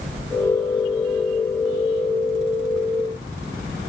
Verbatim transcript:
(no speech)